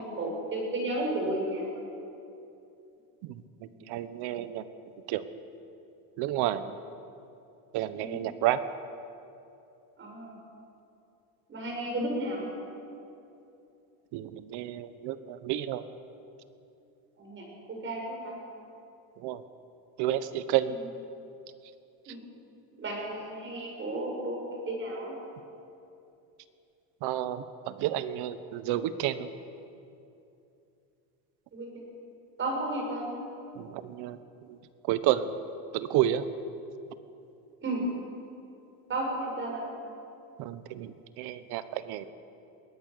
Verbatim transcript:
một trên thế giới của mình nhỉ? Ừm, mình thì hay nghe nhạc, kiểu, nước ngoài, hay là nghe nhạc Rap. Ờ, mà hay nghe của nước nào? Thì mình nghe nước, ơ, Mỹ thôi, Ờ, nhạc Coca có hả? đúng rồi, u ét u ca. Ừm, ừm. Bạn hay nghe của của nghệ sĩ nào á? Ờ, bạn biết anh, ơ, The Weeknd không? The Weeknd. Có, có nghe tên. Ừm, anh, ơ, cuối tuần Tuấn Cùi á, Ừm, có, có nghe tên ạ. ờ, thì mình nghe nhạc anh ấy